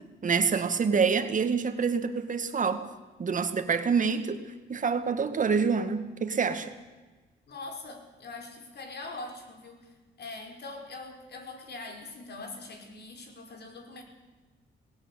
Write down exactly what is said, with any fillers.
nessa nossa ideia e a gente apresenta para o pessoal do nosso departamento e fala com a doutora Joana. O que que você acha? Nossa, eu acho que ficaria ótimo, viu? É, então eu, eu vou criar isso, então, essa checklist, vou fazer um documento